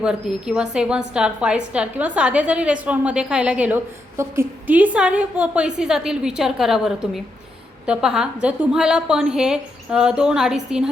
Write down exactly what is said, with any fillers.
वरती किंवा सेवन star five star किंवा साधे जरी रेस्टॉरंटमध्ये खायला गेलो तर किती सारे प पैसे जातील विचार करा बरं तुम्ही. तर पहा, जर तुम्हाला पण हे दोन अडीच तीन